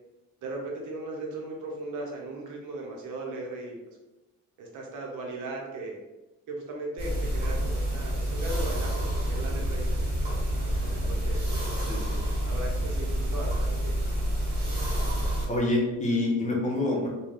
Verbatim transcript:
de repente tiene unas letras muy profundas en un ritmo demasiado alegre y pues, está esta dualidad que, que justamente te genera como esta ganas de bailar, porque es la letra y porque la verdad es que sí, bastante. Oye, y, y me pongo